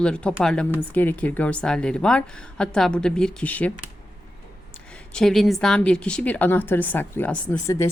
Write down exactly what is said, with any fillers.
Bunları toparlamanız gerekir görselleri var. Hatta burada bir kişi, çevrenizden bir kişi bir anahtarı saklıyor. Aslında size